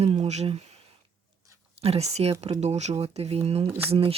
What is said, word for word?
Не може Росія продовжувати війну, знищення.